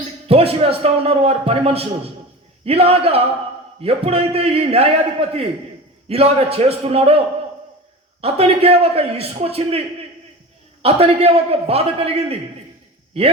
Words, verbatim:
తోసివేస్తా ఉన్నారు వారి పని మనుషులు. ఇలాగా ఎప్పుడైతే ఈ న్యాయాధిపతి ఇలాగ చేస్తున్నాడో అతనికే ఒక ఇసుకొచ్చింది, అతనికే ఒక బాధ కలిగింది.